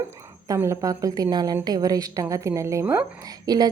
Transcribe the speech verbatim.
తమలపాకులు తినాలంటే ఎవరు ఇష్టంగా తినలేము. ఇలా